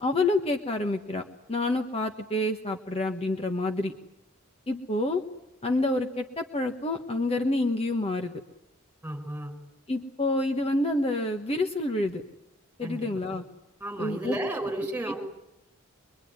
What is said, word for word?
அவளும் கேட்க ஆரம்பிக்கிறா. நானும் பார்த்துட்டே சாப்பிடுறேன் அப்படின்ற மாதிரி. இப்போ அந்த ஒரு கெட்ட பழக்கம் அங்கருந்து இங்கேயும் மாறுது. ஆமா. இப்போ இது வந்து அந்த விரிசல் விழுது. கண்டிப்பா. தெரியுதுங்களா? ஆமா. உ இதுல ஒரு விஷயம்